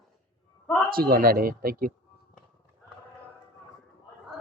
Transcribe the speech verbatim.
வச்சுக்கோ அண்ணாடி. தேங்க்யூ.